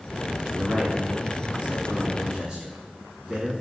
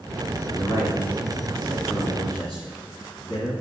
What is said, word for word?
You're right, I think saya kurang komunikasi. Better?